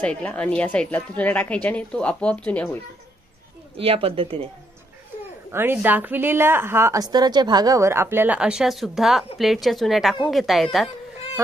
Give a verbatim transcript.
साईडला आणि या साईडला चुन्या टाकायच्या नाही, तो आपोआप चुन्या होईल या पद्धतीने. आणि दाखविलेला हा अस्तराच्या भागावर आपल्याला अशा सुद्धा प्लेटच्या चुन्या टाकून घेता येतात.